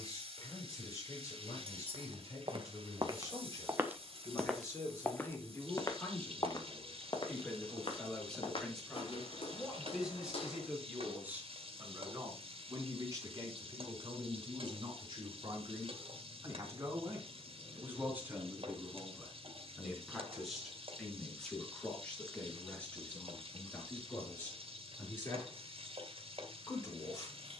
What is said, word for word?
carried through the streets at lightning speed and taken to the room of a soldier, who might have the servants and maid and do all kinds of things. Keep it, little fellow, said the prince proudly. What business is it of yours? And rode on. When he reached the gate, the people told him that he was not the true bridegroom, and he had to go away. It was Rod's turn with a big revolver, and he had practised aiming through a crotch that gave rest to his arm without his brothers. And he said, "Good dwarf,